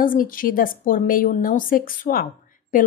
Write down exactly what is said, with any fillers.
transmitidas por meio não sexual, pelo